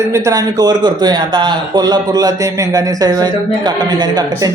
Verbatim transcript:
मित्र आम्ही कव्हर करतोय आता कोल्हापूरला ते मेंगाने साहेब काका मेंगाने काका